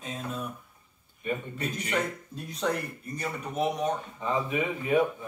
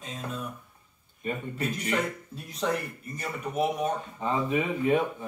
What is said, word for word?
And uh, yeah, did you say? Did you say you can get them at the Walmart? I did. Yep.